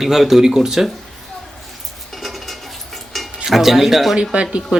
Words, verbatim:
কিভাবে তৈরি করছে আর চ্যানেলটা পরিপাটি করে